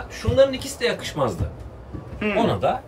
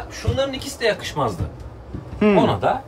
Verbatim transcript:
Şunların ikisi de yakışmazdı. Hmm. Ona da